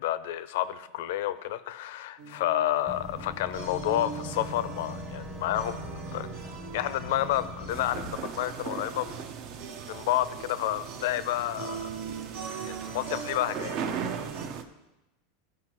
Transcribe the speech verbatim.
بعد صحابي في الكليه وكده. ف... فكان الموضوع في السفر مع يعني معاهم ف... احنا دماغنا كلنا عرفنا دماغنا كانت قريبه من بعض كده. فبدأ بقى المصيف فيه بقى حاجات